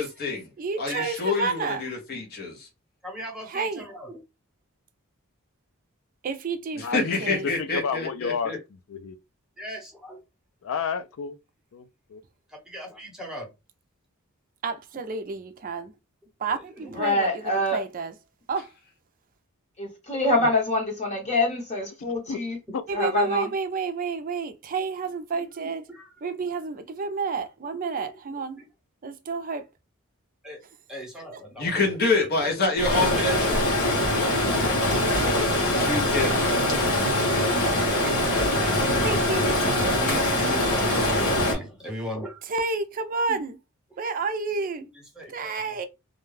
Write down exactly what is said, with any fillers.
thing. You Are you sure you want to do the features? Can we have a hey. feature round? If you do features... think about what you're asking for here. Yes. Alright, cool. cool. Cool. Can we get a feature round? Absolutely you can. But I hope you pray right, that you're going to uh, play Des. Oh. It's clear Havana's won this one again, so it's four two. Wait, wait, wait, wait, wait, wait, wait. Tay hasn't voted. Ruby hasn't. Give it a minute. One minute. Hang on. There's still hope. Hey, hey, sorry. You can do it, but is that your argument? Everyone. Tay, come on. Where are you? Tay.